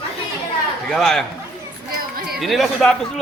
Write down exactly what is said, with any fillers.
Tiga lah ya. Inilah sudah habis dulu.